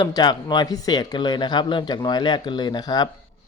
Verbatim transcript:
เริ่มจากหน่วยพิเศษกันเลยนะครับเริ่มจากหน่วยแรกกันเลยนะครับ